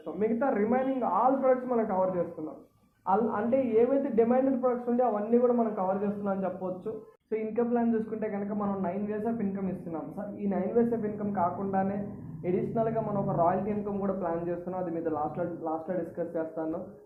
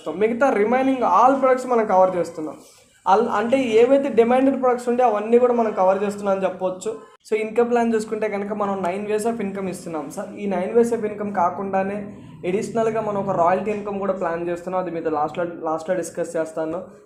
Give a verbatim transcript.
మిగతా remaining all products మనం cover చేస్తున్నాం. అల్ అంటే ఏవైతే డిమాండెడ్ ప్రొడక్ట్స్ ఉంటే అవన్నీ కూడా మనం కవర్ చేస్తున్నాం అని చెప్పవచ్చు. సో ఇన్కమ్ ప్లాన్ చూసుకుంటే కనుక మనం నైన్ వేస్ ఆఫ్ ఇన్కమ్ ఇస్తున్నాం సార్. ఈ నైన్ వేస్ ఆఫ్ ఇన్కమ్ కాకుండానే ఎడిషనల్గా మనం ఒక రాయల్టీ ఇన్కమ్ కూడా ప్లాన్ చేస్తున్నాం. అది మీతో లాస్ట్లో లాస్ట్లో డిస్కస్ చేస్తాను.